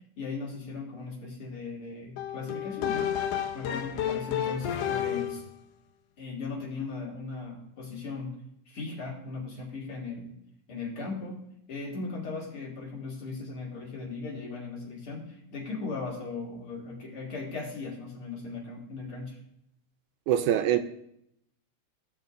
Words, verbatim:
y ahí nos hicieron como una especie de, de clasificación. Me acuerdo que para ese entonces, pues, eh, yo no tenía una, una posición fija, una posición fija en el, en el campo. Eh, tú me contabas que, por ejemplo, estuviste en el colegio de liga y ahí iban en la selección. ¿De qué jugabas o, o qué, qué- qué hacías más o menos en la, cam- en el cancha? O sea, en,